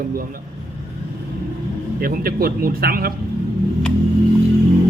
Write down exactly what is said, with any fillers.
รวมแล้วเดี๋ยวผมจะกดหมุดซ้ำครับ